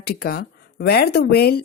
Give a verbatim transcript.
Antarctica, where the whale